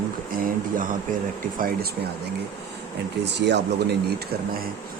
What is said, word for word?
And यहाँ पे rectified इसमें आ जाएंगे एंट्रीज। ये आप लोगों ने नीट करना है।